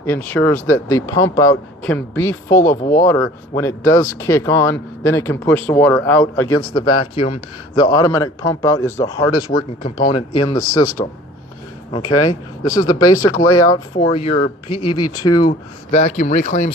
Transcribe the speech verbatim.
ensures that the pump out can be full of water. When it does kick on, then it can push the water out against the vacuum. The automatic pump out is the hardest working component in the system. Okay, this is the basic layout for your P E V two vacuum reclaim